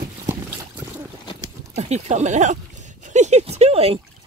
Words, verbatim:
Are you coming out? What are you doing?